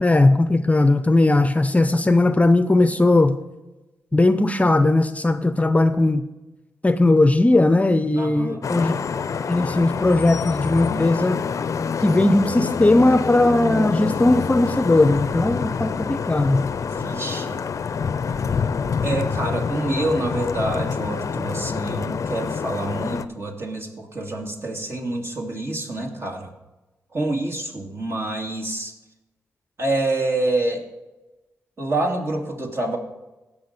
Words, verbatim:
É complicado, eu também acho. Assim, essa semana para mim começou bem puxada, né? Você sabe que eu trabalho com tecnologia, né? E Aham. hoje gerencio os projetos de uma empresa que vende um sistema para gestão de fornecedores. Então, tá complicado. Ixi. É, cara, o meu, na verdade, o Arthur, assim, eu não quero falar muito, até mesmo porque eu já me estressei muito sobre isso, né, cara? Com isso, mas é, lá no grupo do trabalho.